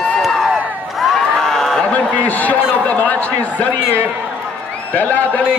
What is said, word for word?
अमन की shot of the match के जरिए दला दली